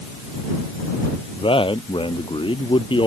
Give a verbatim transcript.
That, Rand agreed, would be